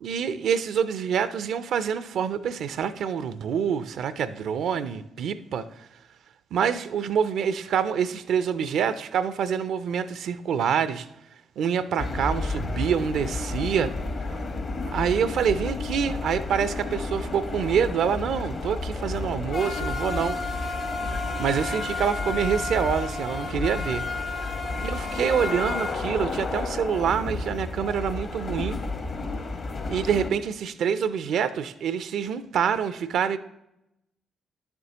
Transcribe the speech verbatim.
E, e esses objetos iam fazendo forma. Eu pensei, será que é um urubu? Será que é drone? Pipa? Mas os movimentos, eles ficavam, esses três objetos ficavam fazendo movimentos circulares. Um ia para cá, um subia, um descia. Aí eu falei, vem aqui. Aí parece que a pessoa ficou com medo. Ela, não, tô aqui fazendo almoço, não vou não. Mas eu senti que ela ficou meio receosa, assim, ela não queria ver. E eu fiquei olhando aquilo, eu tinha até um celular, mas a minha câmera era muito ruim. E de repente esses três objetos, eles se juntaram e ficaram